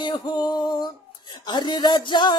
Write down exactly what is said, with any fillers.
हूँ। अरे राजा